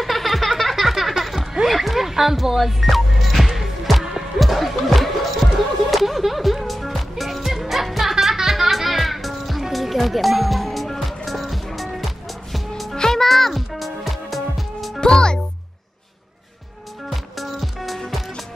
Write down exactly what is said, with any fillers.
I'm paused. I'm gonna go get Mom. Hey Mom! Pause!